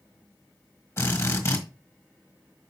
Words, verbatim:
(no speech)